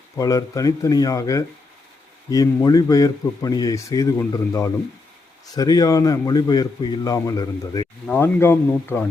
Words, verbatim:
பலர் தனித்தனியாக இம்மொழிபெயர்ப்பு பணியை செய்து கொண்டிருந்தாலும் சரியான மொழிபெயர்ப்பு இல்லாமல் இருந்தது. நான்காம் நூற்றாண்டு